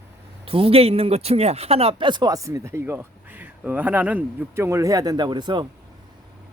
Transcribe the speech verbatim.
두 개 있는 것 중에 하나 뺏어왔습니다. 이거 어, 하나는 육종을 해야 된다고 그래서